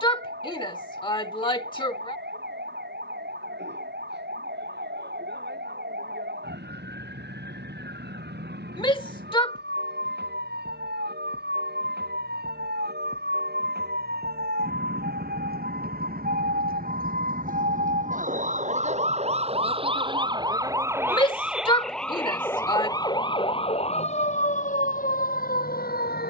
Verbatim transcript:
Penis, I'd like to... Mister Mister Penis, I'd...